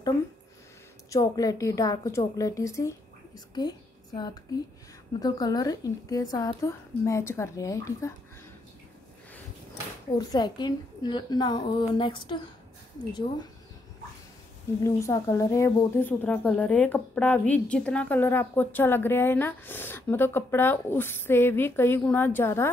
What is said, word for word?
Bottom चॉकलेटी dark चॉकलेटी सी इसके साथ की मतलब कलर इनके साथ मैच कर रहा है, ठीक है। और सेकंड ना नेक्स्ट जो ब्लू सा कलर है, बहुत ही सुथरा कलर है। कपड़ा भी जितना कलर आपको अच्छा लग रहा है ना, मतलब कपड़ा उससे भी कई गुना ज़्यादा